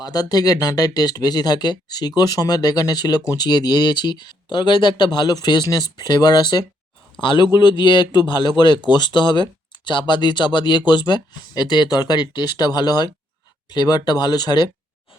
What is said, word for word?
পাতার থেকে ডাঁটায় টেস্ট বেশি থাকে। শিকড় সমেত এখানে ছিল কুচিয়ে দিয়ে দিয়েছি। তরকারিতে একটা ভালো ফ্রেশনেস ফ্লেভার আসে। আলুগুলো দিয়ে একটু ভালো করে কষতে হবে, চাপা দিয়ে চাপা দিয়ে কষবে, এতে তরকারির টেস্টটা ভালো হয়, ফ্লেভারটা ভালো ছাড়ে।